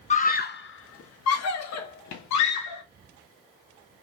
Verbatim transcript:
(no speech)